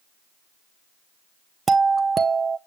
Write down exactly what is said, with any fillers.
(no speech)